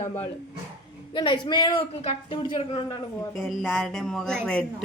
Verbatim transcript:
എല്ലാവരുടെയും മുഖം റെഡ്